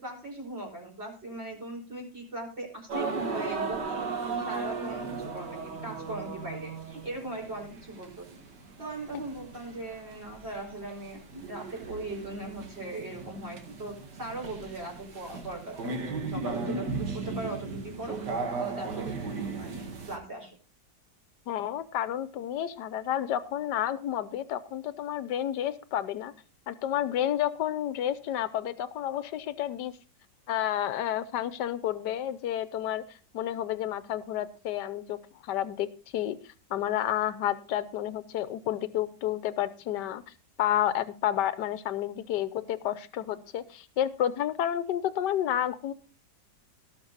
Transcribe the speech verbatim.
ক্লাসে এসে ঘুমাও কেন? ক্লাসে মানে তুমি তুমি কি ক্লাসে আসতেই ঘুমায় সারা রাত কিছু করো নাকি, কাজ করো নাকি বাইরে, এরকম আর কি অনেক কিছু বলতো। তো আমি তখন বলতাম যে না স্যার আসলে আমি রাতে পড়ি এই জন্য হচ্ছে এরকম হয়। তো স্যারও বলতো যে রাতে পড়াটা সকাল যেটা করতে পারো অত দিদি করো, ক্লাসে আসো। হ্যাঁ, কারণ তুমি সারা রাত যখন না ঘুমাবে তখন তো তোমার ব্রেন রেস্ট পাবে না, আর তোমার ব্রেন যখন রেস্ট না পাবে তখন অবশ্যই সেটা ডিস ফাংশন করবে, যে তোমার মনে হবে যে মাথা ঘোরাচ্ছে, আমি চোখ খারাপ দেখছি, আমার আহ, হাত টাত মনে হচ্ছে উপর দিকে তুলতে পারছি না, পা এক পা বা- মানে সামনের দিকে এগোতে কষ্ট হচ্ছে। এর প্রধান কারণ কিন্তু তোমার না ঘুম